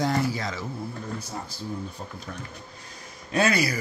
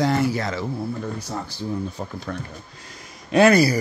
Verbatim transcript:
I ain't got it. Ooh, my dirty socks doing the fucking printer. Anywho.